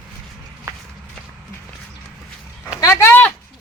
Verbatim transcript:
કાકા